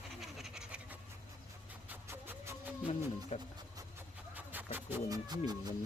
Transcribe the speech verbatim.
มันเหมือนกับตระกูลที่หมีมัน